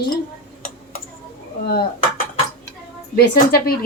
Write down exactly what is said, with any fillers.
बेसनचं पीठ